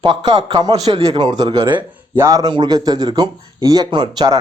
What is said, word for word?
பக்கா கமர்ஷியல் இயக்குனர் ஒருத்தர் இருக்கார். யாருன்னு உங்களுக்கே தெரிஞ்சிருக்கும், இயக்குனர் சரண்.